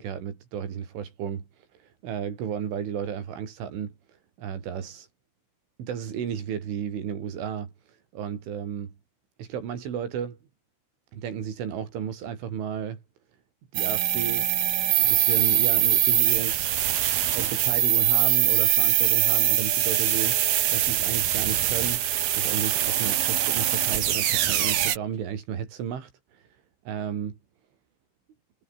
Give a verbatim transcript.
ja, mit deutlichen Vorsprung äh, gewonnen, weil die Leute einfach Angst hatten, äh, dass, dass es ähnlich wird wie, wie in den U S A. Und ähm, ich glaube, manche Leute denken sich dann auch, da muss einfach mal die AfD ein bisschen, ja, eine Beteiligung haben oder Verantwortung haben, und damit die Leute sehen, dass sie es eigentlich gar nicht können, dass eigentlich auch eine Partei oder Partei, die eigentlich nur Hetze macht. Ähm,